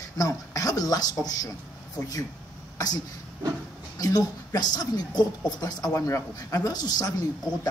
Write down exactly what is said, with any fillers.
Now, I have a last option for you. I see, you know, we are serving a God of last hour miracle, and we are also serving a God that